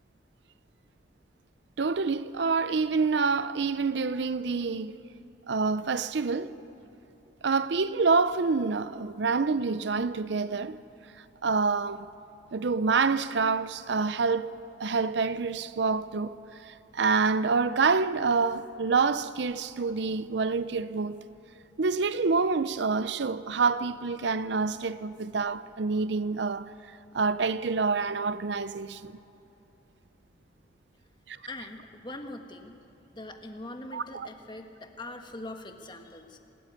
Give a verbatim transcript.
Totally, or even uh, even during the uh, festival, uh, people often uh, randomly join together uh, to manage crowds, uh, help help elders walk through, and or guide uh, lost kids to the volunteer booth. These little moments uh, show how people can uh, step up without needing a, a title or an organization. And one more thing, the environmental effect are full of examples.